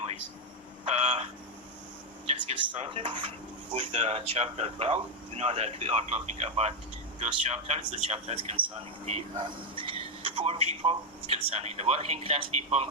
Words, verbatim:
Anyways, uh, let's get started with the chapter twelve. You know that we are talking about those chapters, the chapters concerning the uh, poor people, concerning the working class people,